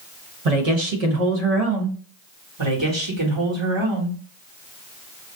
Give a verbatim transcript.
But I guess she can hold her own. But I guess she can hold her own.